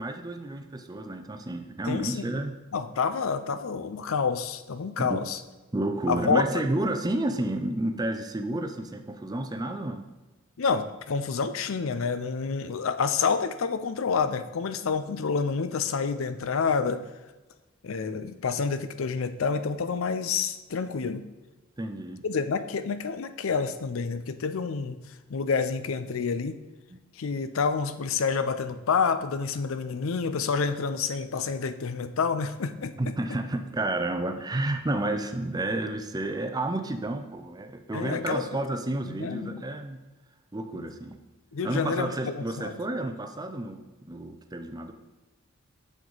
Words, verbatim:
mais de dois milhões de pessoas, né? Então, assim, realmente... Sim, sim. É... Não, tava, tava um caos, tava um caos. Loucura. Volta... Mas seguro assim, assim, em tese seguro, assim, sem confusão, sem nada, não? Não, confusão tinha, né? Um, assalto é que estava controlado, né? Como eles estavam controlando muita saída e entrada, é, passando detector de metal, então estava mais tranquilo. Entendi. Quer dizer, naque, naquelas, naquelas também, né? Porque teve um, um lugarzinho que eu entrei ali, que estavam os policiais já batendo papo, dando em cima da menininha, o pessoal já entrando sem passar em detector de metal, né? Caramba. Não, mas deve ser... É, a multidão, pô. É, eu vendo é, aquelas fotos assim, os vídeos, é, é loucura, assim. Rio ano passado, você, você foi ano passado no, no que teve de Maduro?